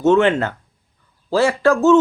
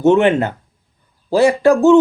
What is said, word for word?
গরুয়ের না, ও একটা গরু।